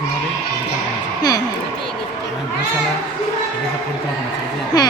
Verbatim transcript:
হুম হুম পরিকল্পনা ছিল যে